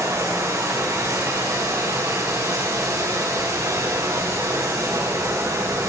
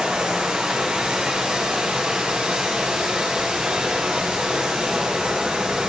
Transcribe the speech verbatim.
(no speech)